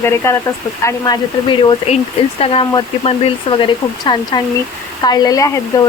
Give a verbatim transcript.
वगैरे करत असतो आणि माझे तर व्हिडिओज इन इंस्टाग्रामवरती पण रील्स वगैरे खूप छान छान मी काढलेले आहेत गौरी